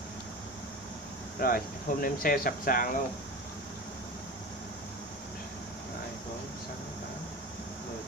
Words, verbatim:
Rồi hôm nay em xe sập sàn luôn. Hai, bốn, sáu, tám, mười